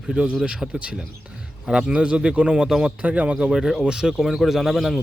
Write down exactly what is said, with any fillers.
Video জুড়ে সাথে ছিলেন। আর আপনাদের যদি কোনো মতামত থাকে আমাকে অবশ্যই কমেন্ট করে জানাবেন। আমি